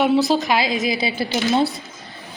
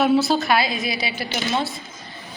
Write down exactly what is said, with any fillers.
তরমুজও খায়, এই যে এটা একটা তরমুজ।